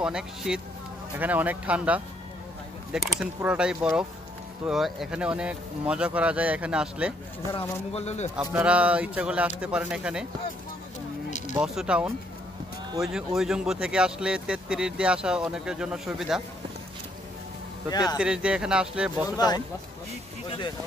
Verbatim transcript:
অনেক শীত, এখানে অনেক ঠান্ডা, দেখতেছেন পুরোটাই বরফ। তো এখানে অনেক মজা করা যায় এখানে আসলে। আপনারা ইচ্ছা করলে আসতে পারেন এখানে বসু টাউন। ওই ওই জম্বু থেকে আসলে তেত্রিশ দিয়ে আসা অনেকের জন্য সুবিধা। তো তেত্রিশ দিয়ে এখানে আসলে বসু টাউন।